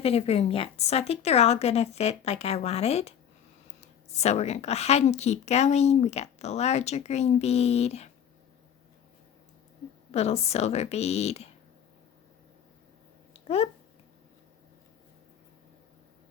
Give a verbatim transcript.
bit of room yet. So I think they're all going to fit like I wanted. So we're going to go ahead and keep going. We got the larger green bead, little silver bead, Oop.